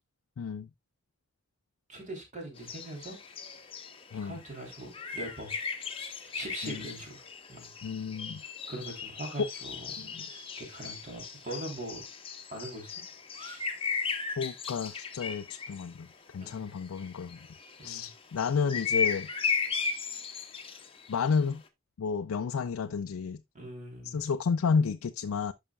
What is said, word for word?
음. 최대 십까지 이제 세면서 음. 카운트를 하시고 열 번, 십, 십 이런 식으로. 음. 그러면 좀 화가 어? 좀 이렇게 가라앉더라고. 너는 뭐 아는 거 있어? 호흡과 숫자에 집중하는 거 괜찮은 방법인 거 같은데. 음. 나는 이제 많은 뭐 명상이라든지 음. 스스로 컨트롤하는 게 있겠지만